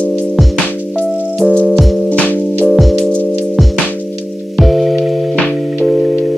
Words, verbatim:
(no speech)